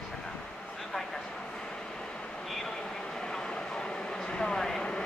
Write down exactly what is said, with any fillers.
車が通過いたします。黄色い点字ブロックの内側へ